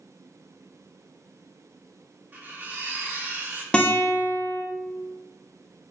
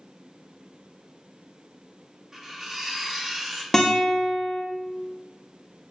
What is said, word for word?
(no speech)